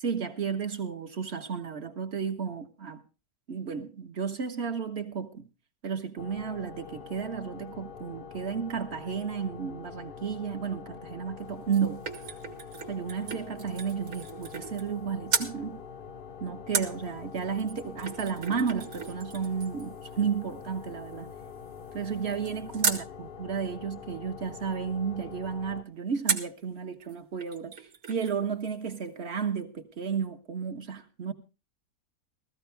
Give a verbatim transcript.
Sí, ya pierde su, su sazón, la verdad, pero te digo, ah, bueno, yo sé hacer arroz de coco, pero si tú me hablas de que queda el arroz de coco, queda en Cartagena, en Barranquilla, bueno, en Cartagena más que todo, no. O sea, yo una vez fui a Cartagena y yo dije, voy a hacerlo igual, y, "Mm, no queda, o sea, ya la gente, hasta las manos de las personas son, son importantes, la verdad. Entonces eso ya viene como de la cultura de ellos, que ellos ya saben, ya llevan harto. Yo ni sabía que una lechona podía durar. Y el horno tiene que ser grande o pequeño, o como, o sea, no.